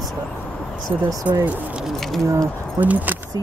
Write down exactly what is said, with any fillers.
So that's why uh, when you put seed